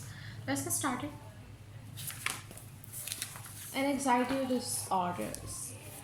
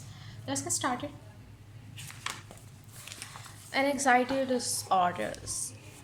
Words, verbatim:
Let's get started. And anxiety disorders.